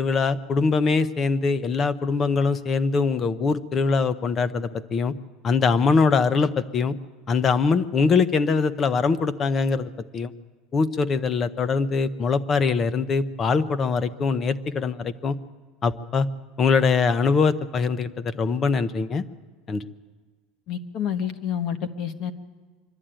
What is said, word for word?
திருவிழா குடும்பமே சேர்ந்து, எல்லா குடும்பங்களும் சேர்ந்து உங்க ஊர் திருவிழாவ கொண்டாடுறத பத்தியும், அந்த அம்மனோட அருள பத்தியும், அந்த அம்மன் உங்களுக்கு எந்த விதத்தில வரம் குடுத்தாங்கங்கிறத பத்தியும், பூச்சொரிதல்ல தொடர்ந்து முளைப்பாரியிலிருந்து பால் குடம் வரைக்கும், நேர்த்திக்கடன் வரைக்கும், அப்பா! உங்களுடைய அனுபவத்த பகிர்ந்துகிட்டது ரொம்ப நன்றிங்க. நன்றி. மிக்க மகிழ்ச்சிங்க உங்கள்ட்ட பேசினது.